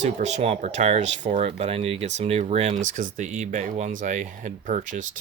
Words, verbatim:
Super Swamper tires for it, but I need to get some new rims because the eBay ones I had purchased